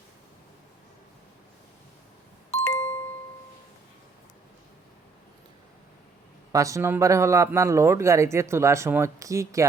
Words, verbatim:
পাঁচ নম্বরে হলো আপনার লোড গাড়িতে তোলার সময় কি